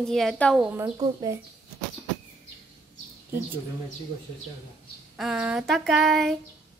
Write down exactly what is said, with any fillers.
也到我们 group 嘞。你久都没去过学校了？呃，大概